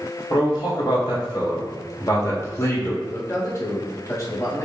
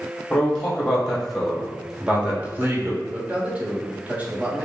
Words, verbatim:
But we'll talk about that fellow, about that plague of... Now, the two of them touched the button